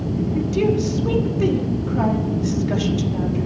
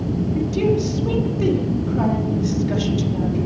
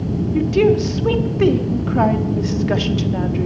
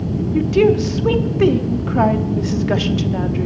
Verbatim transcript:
"You dear, sweet thing!" cried Mrs. Gushington Andrews.